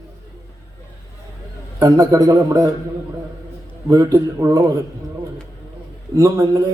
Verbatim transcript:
എണ്ണക്കടികൾ നമ്മുടെ വീട്ടിൽ ഉള്ളവർ ഇന്നും എങ്ങനെ